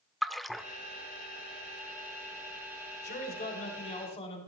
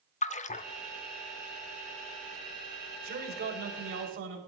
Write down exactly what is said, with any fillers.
Sure, he's got nothing else on him.